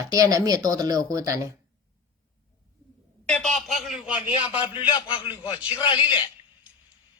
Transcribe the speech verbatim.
တဲနဲ့အမေတော်တယ်လို့ကိုတန်နေဘာဖာကလူကနေအဘာဘလူလာဖာကလူကိုချီရလေးလေ